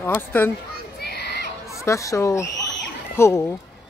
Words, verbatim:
Austin special pool